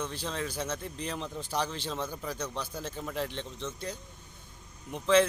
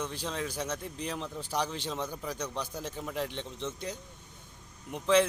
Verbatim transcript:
విషయంలో సంగతి బియ్యం మాత్రం స్టాక్ విషయంలో మాత్రం ప్రతి ఒక్క బస్తా లెక్క మట్టి లెక్క దొరికితే ముప్పై